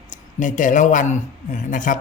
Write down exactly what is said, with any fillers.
ในแต่ละวันนะครับ